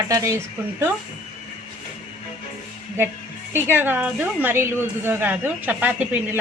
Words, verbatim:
water వేసుకుంటూ గట్టిగా కాదు, మరీ లూజ్గా కాదు, చపాతీ పిండిలా